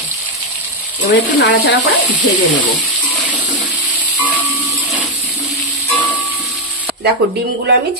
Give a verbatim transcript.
এবার একটু নাড়াচাড়া করে ভেজে নেব। দেখো ডিমগুলো আমি